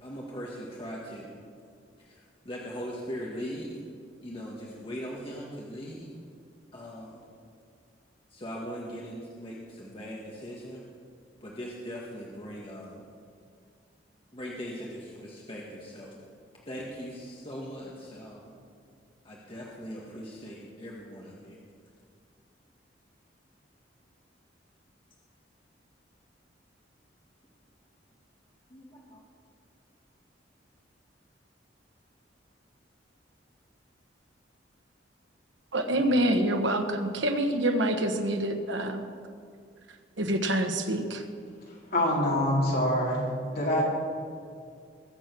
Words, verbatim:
I'm a person who try to let the Holy Spirit lead, you know, just wait on him to lead. Um, so I wouldn't get into make some bad decisions, but this definitely bring um, bring things into perspective. So thank you so much. Um, I definitely appreciate every one of you. Well, amen. You're welcome. Kimmy, your mic is muted uh, if you're trying to speak. Oh, no, I'm sorry. Did I?